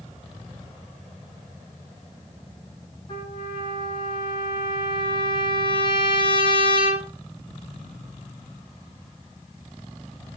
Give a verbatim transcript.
(no speech)